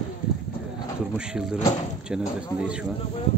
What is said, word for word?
Durmuş Yıldırım cenazesindeyyiz şu an.